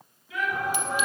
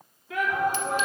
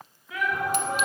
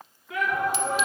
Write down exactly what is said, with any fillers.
(no speech)